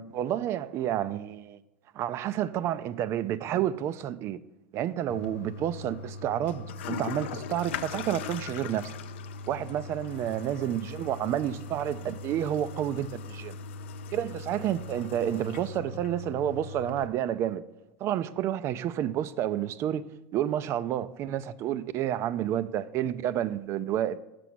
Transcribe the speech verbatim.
والله يع- يعني على حسب طبعا انت ب- بتحاول توصل ايه. يعني انت لو بتوصل استعراض، انت عمال تستعرض، فساعتها ما تلومش غير نفسك. واحد مثلا نازل الجيم وعمال يستعرض قد ايه هو قوي جدا في الجيم، كده انت ساعتها انت انت انت بتوصل رساله للناس اللي هو بصوا يا جماعه قد ايه انا جامد. طبعا مش كل واحد هيشوف البوست او الستوري يقول ما شاء الله، في ناس هتقول ايه يا عم الواد ده، ايه الجبل اللي واقف.